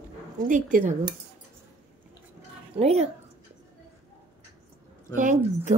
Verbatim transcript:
দেখতে থাকো, একদম